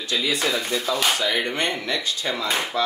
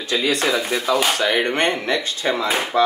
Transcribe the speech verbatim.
चलिए इसे रख देता हूँ साइड में। नेक्स्ट है हमारे पास